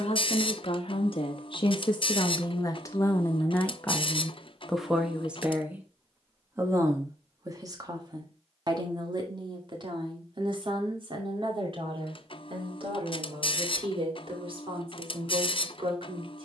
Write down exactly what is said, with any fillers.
Her husband was brought home dead. She insisted on being left alone in the night by him before he was buried. Alone with his coffin, writing the litany of the dying, and the sons and another daughter and daughter-in-law repeated the responses in voices broken